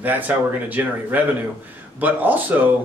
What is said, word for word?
That's how we're going to generate revenue. But also,